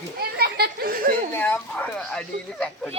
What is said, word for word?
അടിയിൽ